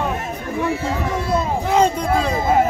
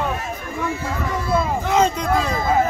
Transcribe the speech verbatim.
啊，对对。